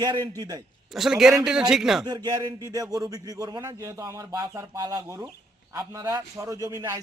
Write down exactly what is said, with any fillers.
Guarantee দেয়। আসলে গ্যারান্টিটা ঠিক না, গ্যারান্টি দিয়ে গরু বিক্রি করবো না, যেহেতু আমার বাছার পালা গরু। আপনারা সরজমিনে